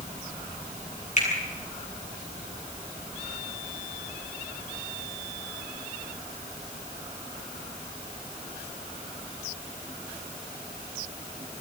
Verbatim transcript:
(no speech)